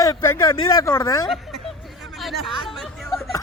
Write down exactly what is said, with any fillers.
ಪೆಂಗ ನೀರ್ ಹಾಕೋಡ್ದೆ